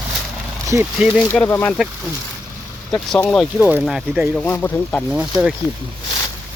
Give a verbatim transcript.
ขีดทีนึงก็ได้ประมาณสักสักสองร้อยกิโลน่าที่ได้ตรงว่าพอถึงตันนึงนะจะขีด